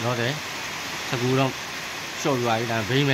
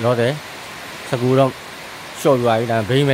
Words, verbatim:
nó thế sắp cú đâu short rồi là bấy